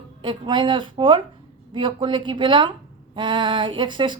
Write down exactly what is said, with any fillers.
x minus four বিয়োগ করলে কি পেলাম এক্স